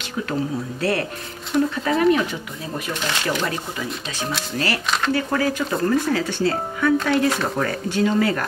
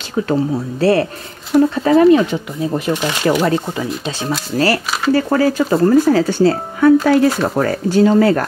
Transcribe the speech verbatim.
効くと思うんで、この型紙をちょっとねご紹介して終わりことにいたしますね。でこれちょっとごめんなさいね、私ね反対ですわ、これ地の目が